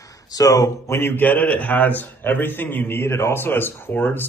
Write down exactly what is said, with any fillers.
So when you get it, it has everything you need. It also has cords